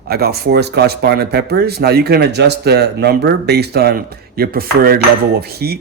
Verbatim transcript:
I got four Scotch bonnet peppers. Now you can adjust the number based on your preferred level of heat.